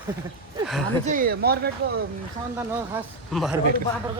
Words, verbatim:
हामी चाहिँ मर्मेडको सन्तान हो खास। मर्मेड बाँदरको